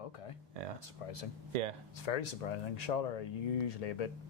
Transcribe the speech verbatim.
Okay. Yeah. That's surprising. Yeah. It's very surprising. Charlotte are usually a bit